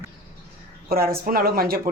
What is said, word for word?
ஒரு அரை ஸ்பூன் அளவு மஞ்சள் பொடி,